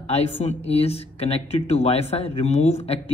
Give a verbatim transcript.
iPhone is connected to Wi-Fi. Remove activity